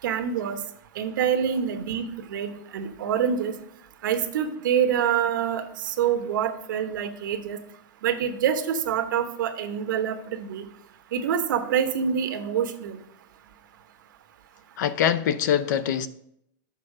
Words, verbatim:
canvas entirely in the deep red and oranges. I stood there, uh, so what felt like ages, but it just sort of uh, enveloped me. It was surprisingly emotional. I can picture that is